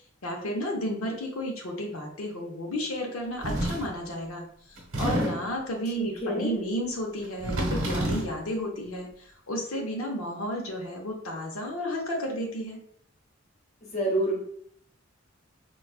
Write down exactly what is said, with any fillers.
या फिर ना दिन भर की कोई छोटी बातें हो वो भी शेयर करना अच्छा माना जाएगा। और ना कभी ठीक है। फनी मीम्स होती है या फिर पुरानी यादें होती है, उससे भी ना माहौल जो है वो ताज़ा और हल्का कर देती है। ज़रूर।